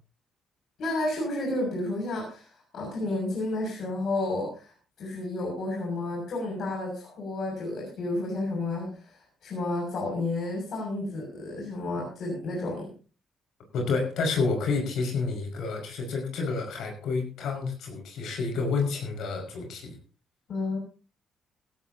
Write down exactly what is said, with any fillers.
那他是不是就是比如说像，啊，他年轻的时候，就是有过什么重大的挫折，就比如说像什么什么早年丧子什么这那种。不对，但是我可以提醒你一个，就是这个这个海龟汤的主题是一个温情的主题。嗯，